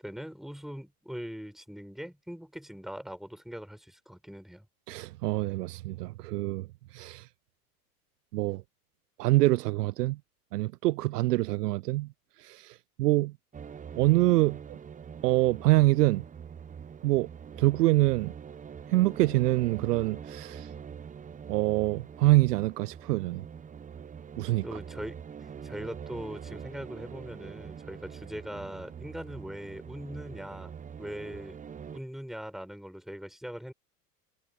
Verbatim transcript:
때는 '웃음을 짓는 게 행복해진다.'라고도 생각을 할 수 있을 것 같기는 해요. 어 네 맞습니다. 그 뭐 반대로 작용하든 아니면 또 그 반대로 작용하든 뭐 어느 어 방향이든 뭐 결국에는 행복해지는 그런 어 방향이지 않을까 싶어요 저는. 웃으니까. 또 저희 저희가 또 지금 생각을 해 보면은 저희가 주제가 "인간은 왜 웃느냐? 왜 웃느냐?"라는 걸로 저희가 시작을 했